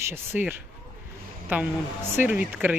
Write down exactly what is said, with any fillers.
Ще сир. Там вон, сир відкритий.